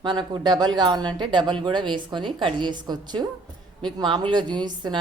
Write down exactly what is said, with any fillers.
మనకు డబల్ కావాలంటే డబల్ కూడా వేసుకొని కట్ చేసుకోవచ్చు. మీకు మామూలుగా చూపిస్తున్నాను.